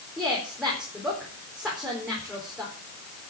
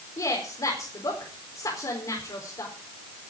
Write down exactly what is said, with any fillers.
Yes, that's the book. Such unnatural stuff.